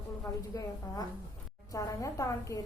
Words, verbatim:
sepuluh kali juga ya Kak. Hmm. Caranya tangan kiri